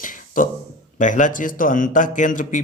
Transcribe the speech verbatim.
तो पहला चीज़ तो अंतः केंद्र पी